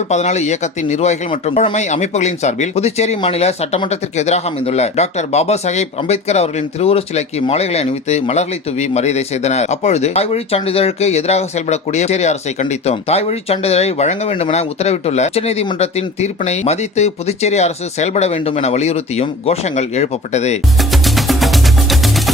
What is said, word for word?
பதினாலு இயக்கத்தின் நிர்வாகிகள் மற்றும் தோழமை அமைப்புகளின் சார்பில் புதுச்சேரி மாநில சட்டமன்றத்திற்கு எதிராக அமைந்துள்ள டாக்டர் பாபா சாஹேப் அம்பேத்கர் அவர்களின் திருவுருவ சிலைக்கு மாலைகளை அணிவித்து மலர்களை தூவி மரியாதை செய்தனர். அப்பொழுது தாய்வழி சான்றிதழுக்கு எதிராக செயல்படக்கூடிய புதுச்சேரி அரசை கண்டித்தோம். தாய்வழி சான்றிதழை வழங்க வேண்டும் என உத்தரவிட்டுள்ள உச்சநீதிமன்றத்தின் தீர்ப்பினை மதித்து புதுச்சேரி அரசு செயல்பட வேண்டும் என வலியுறுத்தியும் கோஷங்கள் எழுப்பப்பட்டது.